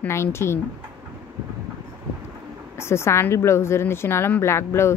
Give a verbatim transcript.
nineteen. So sandal blouse இருந்துச்சுனாலும் black blouse